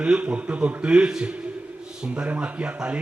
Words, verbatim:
പൊട്ട് തൊട്ട് സുന്ദരമാക്കിയ തലേ